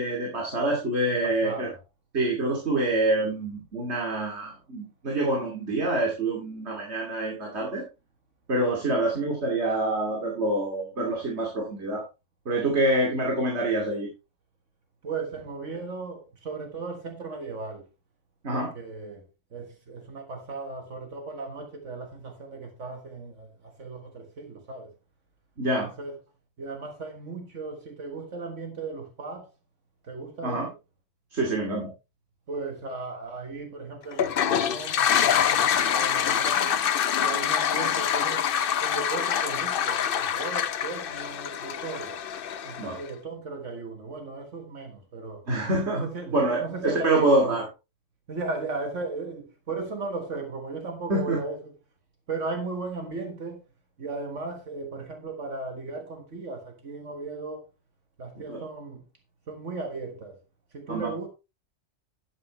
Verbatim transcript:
de pasada estuve, pasada. sí, creo que estuve una, no llegó en un día, estuve una mañana y una tarde, pero sí, la verdad sí me gustaría verlo, verlo sin más profundidad. Pero ¿tú qué me recomendarías de allí? Pues en Oviedo, sobre todo el centro medieval, Ajá. porque es, es una pasada, sobre todo por la noche te da la sensación de que estás en, hace dos o tres siglos, ¿sabes? Ya. Entonces, y además hay mucho, si te gusta el ambiente de los pubs, ¿te gusta? Ajá. Sí, sí, me encanta. Pues a, ahí, por ejemplo, hay un creo que hay uno. Bueno, eso es menos, pero... No sé si, bueno, no sé si ese me lo puedo dar. Ya, ya, ese, por eso no lo sé, como yo tampoco voy a eso. Pero hay muy buen ambiente y además, eh, por ejemplo, para ligar con tías, aquí en Oviedo las tías son, son muy abiertas. Si tú le gustas,